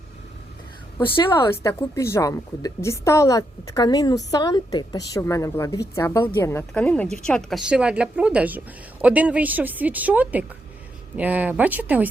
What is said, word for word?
Пошила ось таку піжамку. Дістала тканину Санти, та що в мене була, дивіться, обалденна тканина. Дівчатка шила для продажу. Один вийшов світшотик. Бачите, ось